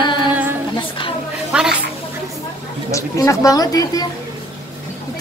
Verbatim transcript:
Panas sekali. Panas. Enak banget itu ya.